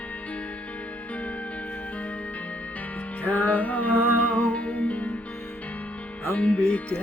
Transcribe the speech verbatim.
Ikaw ang bigay